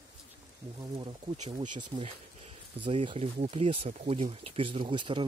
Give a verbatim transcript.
Мухомора куча. Вот сейчас мы заехали вглубь леса, обходим теперь с другой стороны.